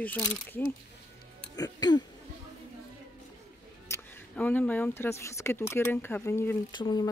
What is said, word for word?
piżamki. A one mają teraz wszystkie długie rękawy. Nie wiem, czemu nie ma